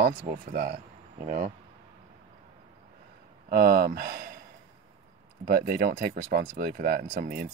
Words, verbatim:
responsible for that, you know? Um, but they don't take responsibility for that in so many instances.